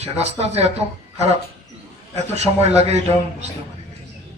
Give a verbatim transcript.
রাস্তা যে এত খারাপ, এত সময় লাগে এটাও বুঝতে পারি।